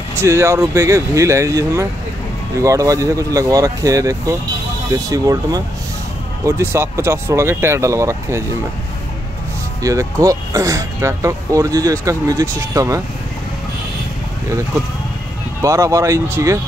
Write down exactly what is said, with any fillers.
पच्चीस हज़ार रुपये के व्हील है जिसमें जुगाड़बाजी से कुछ लगवा रखे हैं, देखो देसी बोल्ट में। और जी सात पचास सोलह के टायर डलवा रखे हैं जी में। ये देखो ट्रैक्टर। और जी जो इसका म्यूजिक सिस्टम है, ये देखो बारह बारह इंची के